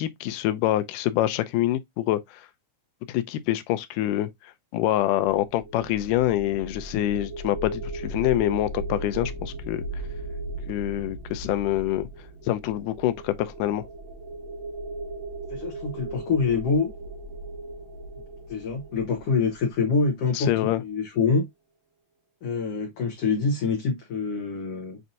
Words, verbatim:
équipe qui se bat, qui se bat à chaque minute pour euh, toute l'équipe. Et je pense que moi, en tant que Parisien, et je sais, tu m'as pas dit d'où tu venais, mais moi, en tant que Parisien, je pense que, que, que ça me, ça me touche beaucoup, en tout cas personnellement. Déjà, je trouve que le parcours, il est beau. Déjà, le parcours, il est très très beau et peu C'est importe où vrai. ils échoueront. Euh, comme je te l'ai dit, c'est une équipe euh,